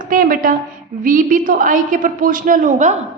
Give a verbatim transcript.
सकते हैं बेटा, v भी तो i के प्रोपोर्शनल होगा।